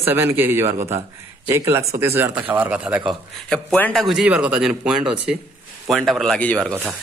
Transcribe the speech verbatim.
Seven के ही जबार कथा एक लाख सतैश हजार तक हबार कथा देख ए पॉइंट टा घुची जबार कथा जेन पॉइंट अछि पॉइंट पर लागी जबार कथा।